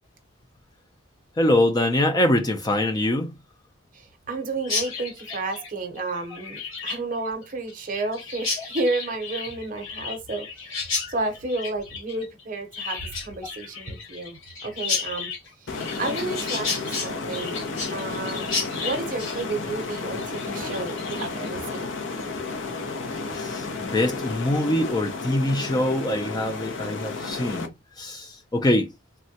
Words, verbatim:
Hello, Dania. Everything fine and you? I'm doing great. Thank you for asking. Um, I don't know. I'm pretty chill here, here in my room in my house, so so I feel like really prepared to have this conversation with you. Okay. Um, I wanted to ask you something. Um, what is your favorite movie or T V show you have ever seen? Best movie or T V show I have I have seen. Okay,